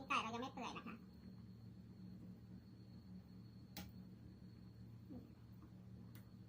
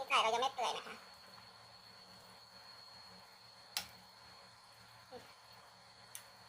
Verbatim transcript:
ไก่เรายังไม่เปื่อยนะคะ